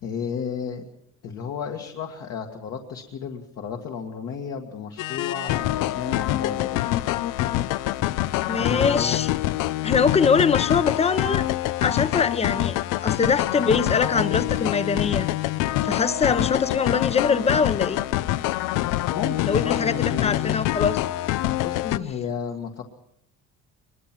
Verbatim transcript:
إيه اللي هو اشرح اعتبارات تشكيل الفراغات العمرانية بمشروع اتنين وحداشر. ماشي، احنا ممكن نقول المشروع بتاعنا عشان يعني اصل تحت بيسألك عن دراستك الميدانية، فحاسة مشروع تصميم عمراني جنرال بقى ولا ايه؟ ممكن نقول الحاجات اللي احنا عارفينها وخلاص. بصي هي مط...